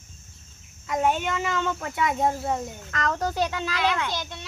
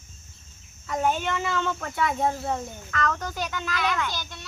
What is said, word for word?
આ લઈ લ્યો ને આમાં પચાસ હજાર રૂપિયા લે. આવ તો ચેતન ના લેવાય.